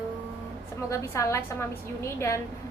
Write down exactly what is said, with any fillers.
Semoga bisa live sama Miss Juni dan